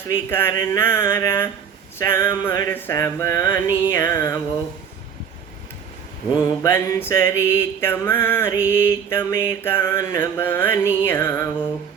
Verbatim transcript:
સ્વીકારનારા સામળ સાબની આવો. હું બંસરી તમારી તમે કાન બની આવો.